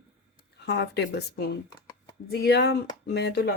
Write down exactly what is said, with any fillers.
Half table spoon. ज़ीरा मैं तो